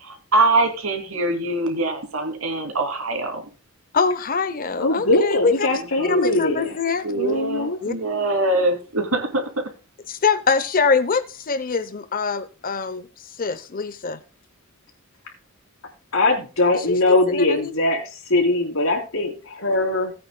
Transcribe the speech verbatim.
I can hear you. Yes, I'm in Ohio. Ohio. Oh, Okay, good. we We have got some family members family. there. Yes, Yeah. yes. Steph, uh, Sherry, what city is uh um sis Lisa? I Is don't she know the Cincinnati? exact city, but I think her